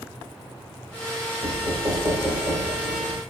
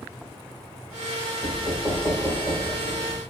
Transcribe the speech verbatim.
(no speech)